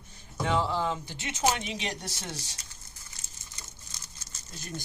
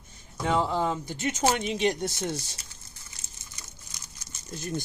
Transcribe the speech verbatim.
Now, um, the jute twine you can get, this is, as you can